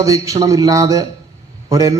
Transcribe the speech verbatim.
വീക്ഷണമില്ലാതെ ഒരു